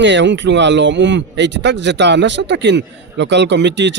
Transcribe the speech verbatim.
nge hung tlunga lom um ei tak zeta na sa takin local committee